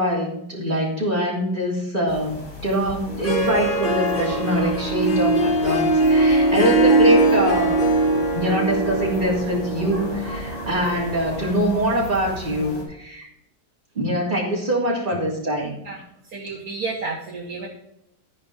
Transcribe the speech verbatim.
I'd like to end this, uh, you know, insightful discussion or exchange of our thoughts. And it was a great, uh, you know, discussing this with you and uh, to know more about you. You know, thank you so much for this time. Absolutely. Yes, absolutely. But